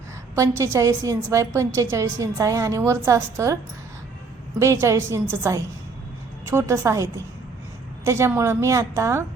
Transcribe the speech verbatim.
पंचेचाळीस inch by पंचेचाळीस inch आहे आणि वरचं अस्तर बेचाळीस इंचच आहे, छोटंसं आहे ते. त्याच्यामुळं मी आता